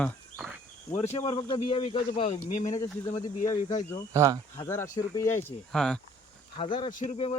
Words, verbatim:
वर्षभर फक्त बिया विकायचो. मे महिन्याच्या सीझन मध्ये बिया विकायचो. हजार आठशे रुपये यायचे. हजार आठशे रुपये